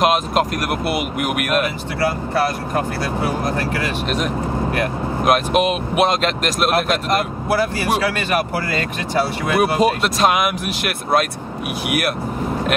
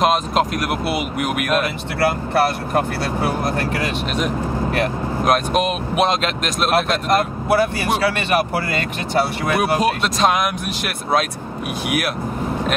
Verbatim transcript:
Cars and Coffee Liverpool, we will be there. On Instagram, Cars and Coffee Liverpool, I think it is. Is it? Yeah. Right, or what I'll get this little dickhead to do. I'll, whatever the Instagram we'll, is, I'll put it here because it tells you where we'll the put the times and shit right here.